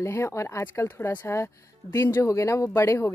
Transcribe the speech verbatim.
हैं और आजकल थोड़ा सा दिन जो हो गए ना वो बड़े हो गए।